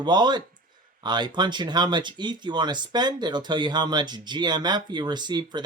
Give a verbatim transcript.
wallet. Uh, you punch in how much E T H you want to spend. It'll tell you how much G M F you receive for that.